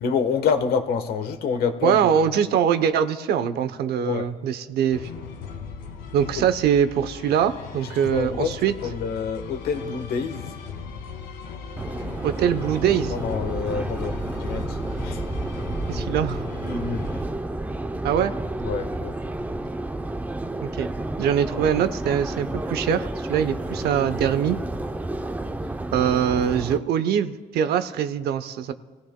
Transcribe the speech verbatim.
Mais bon, on garde, on garde pour l'instant. Juste on regarde. Ouais, on, juste on regarde vite fait. On n'est pas en train de ouais. décider. Donc ça c'est pour celui-là. Donc euh, ensuite. Euh, Hôtel Blue Days. Hôtel Blue Days. Qu'est-ce qu'il a? Ah ouais? Ouais. Ok. J'en ai trouvé un autre, c'est un peu plus cher. Celui-là il est plus à Dermy. Euh, The Olive Terrace Residence. Ça, ça